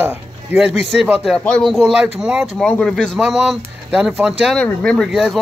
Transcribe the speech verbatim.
Uh, you guys be safe out there. I probably won't go live tomorrow. Tomorrow I'm going to visit my mom down in Fontana. Remember, you guys want